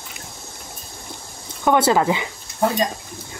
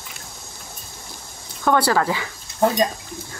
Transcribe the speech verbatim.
好不好吃，大姐？好吃。